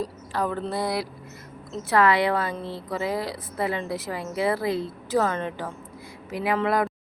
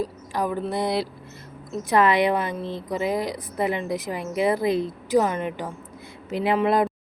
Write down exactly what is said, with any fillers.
അവിടുന്ന് ചായ വാങ്ങി. കുറേ സ്ഥലമുണ്ട്, പക്ഷെ ഭയങ്കര റേറ്റും ആണ് കേട്ടോ. പിന്നെ നമ്മൾ